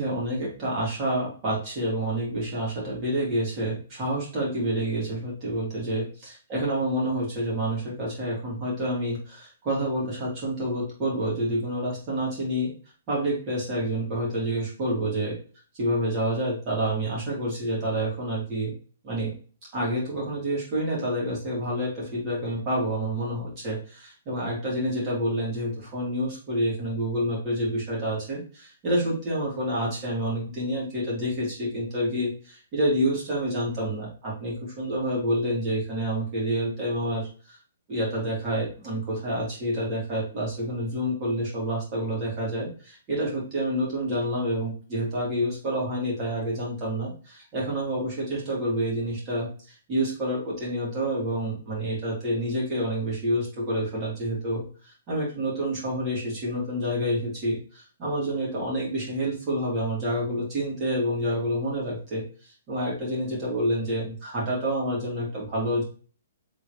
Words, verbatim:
অনেক একটা আশা পাচ্ছি এবং অনেক বেশি আশাটা বেড়ে গিয়েছে। সাহসটা আরকি বেড়ে গিয়েছে সত্যি বলতে যে, এখন আমার মনে হচ্ছে যে মানুষের কাছে এখন হয়তো আমি কথা বলতে স্বাচ্ছন্দ্য বোধ করব। যদি কোন রাস্তা না চিনি, পাবলিক প্লেস এ একজনকে হয়তো জিজ্ঞেস করব যে, কিভাবে যাওয়া যায়? তারা আমি আশা করছি যে তারা এখন আরকি মানি আগে তো কখনো জিজ্ঞেস করি নাই। তাদের কাছ থেকে ভালো একটা ফিডব্যাক আমি পাবো আমার মনে হচ্ছে। এবং আরেকটা জিনিস যেটা বললেন যেহেতু ফোন ইউজ করি এখানে Google ম্যাপ এর যে বিষয়টা আছে, এটা সত্যিই আমার ফোনে আছে। আমি অনেকদিনই আরকি এটা দেখেছি। কিন্তু আরকি এটার ইউজটা আমি জানতাম না। আপনি খুব সুন্দরভাবে বললেন যে এখানে আমাকে রিয়াল টাইম আমার ইয়াটা দেখায়, আমি কোথায় আছি এটা দেখায়। প্লাস ওখানে জুম করলে সব রাস্তাগুলো দেখা যায়। এটা সত্যি আমি নতুন জানলাম এবং যেহেতু আগে ইউজ করা হয়নি তাই আগে জানতাম না। এখন আমি অবশ্যই চেষ্টা করব এই জিনিসটা ইউজ করার প্রতিনিয়ত এবং মানে এটাতে নিজেকে অনেক বেশি ইউজড টু করে ফেলার। যেহেতু আমি একটা নতুন শহরে এসেছি, নতুন জায়গায় এসেছি। আমার জন্য এটা অনেক বেশি হেল্পফুল হবে আমার জায়গাগুলো চিনতে এবং জায়গাগুলো মনে রাখতে। এবং আরেকটা জিনিস যেটা বললেন যে হাঁটাটাও আমার জন্য একটা ভালো